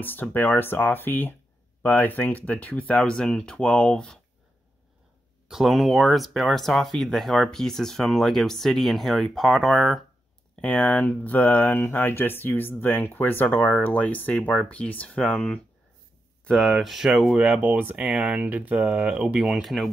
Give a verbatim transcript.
to Boris Offee, but I think the two thousand twelve Clone Wars Boris Offee, the hair pieces from Lego City and Harry Potter, and then I just used the Inquisitor lightsaber piece from the show Rebels and the Obi-Wan Kenobi